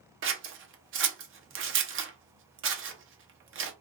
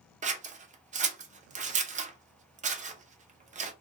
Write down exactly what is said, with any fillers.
(no speech)